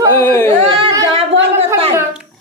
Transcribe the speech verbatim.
যা বলবে তাই